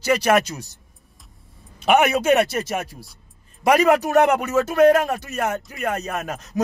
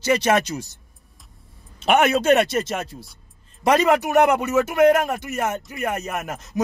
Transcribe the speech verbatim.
che chachus ah yogera che chachus bali batulaba buli wetubeera nga tuya tuyayana